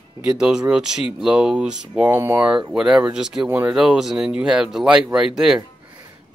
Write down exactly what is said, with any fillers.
Get those real cheap Lowe's, Walmart, whatever. Just get one of those, and then you have the light right there.